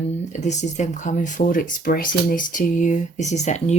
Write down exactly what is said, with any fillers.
This is them coming forward, expressing this to you. This is that new